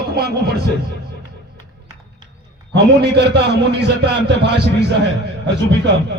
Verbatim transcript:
માંગવું પડશે. હમુ નહીં કરતા, હમુ નહીં જતા, આમ તો ભાષ રીઝા હે હજુ ભી કામ